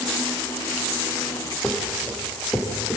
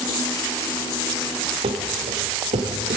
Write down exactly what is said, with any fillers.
(no speech)